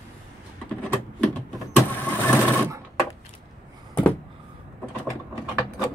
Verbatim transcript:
(no speech)